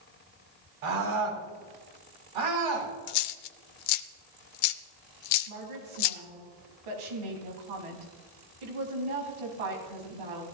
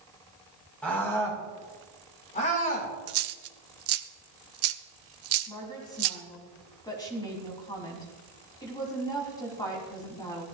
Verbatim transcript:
Ah! Ah! Margaret smiled, but she made no comment. It was enough to fight present battle